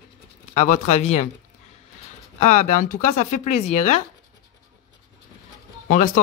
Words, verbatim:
À votre avis, hein? Ah, ben en tout cas, ça fait plaisir, hein? On reste